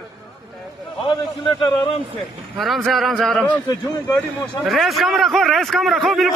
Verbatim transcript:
आराम से आराम से आराम से आराम से गाड़ी रेस कम रखो रेस कम रखो बिल्कुल।